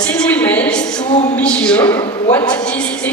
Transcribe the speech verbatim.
Since we made to measure what is